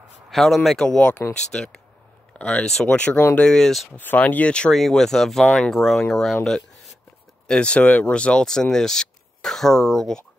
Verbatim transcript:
How to make a walking stick. Alright, so what you're going to do is find you a tree with a vine growing around it, and so it results in this curl